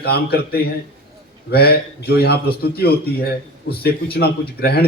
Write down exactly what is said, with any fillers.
काम करते हैं वह जो यहाँ प्रस्तुति होती है उससे कुछ ना कुछ ग्रहण